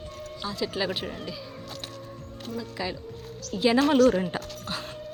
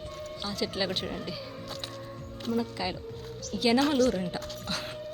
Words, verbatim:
ఆ చెట్లు కూడా చూడండి మునక్కాయలు యనమలూరు అంట.